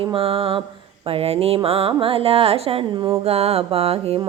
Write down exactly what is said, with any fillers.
മാം പഴനി മാമല ഷൺമുഖ പാഹി